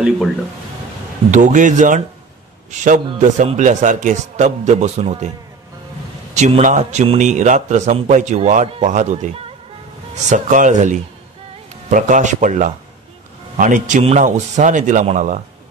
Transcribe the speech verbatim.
पडलं. दोघे जण शब्द संपल्यासारखे स्तब्ध बसून होते. चिमणा चिमणी रात्र संपायची वाट पाहत होते. सकाळ झाली, प्रकाश पडला आणि चिमणा उत्साहाने तिला म्हणाला,